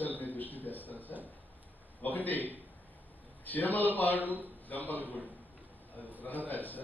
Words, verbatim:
దృష్టి తెస్తాను సార్. ఒకటి చిరమలపాడు గంపలగూడి, అది రహదారి సార్.